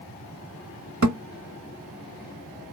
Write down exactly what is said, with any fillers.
(no speech)